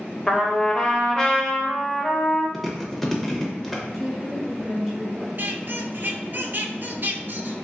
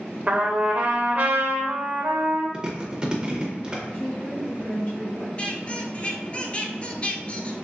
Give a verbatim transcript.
Check the differential voltage.